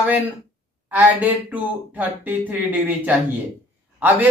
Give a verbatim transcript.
Seven added to thirty three degree चाहिए। अब ये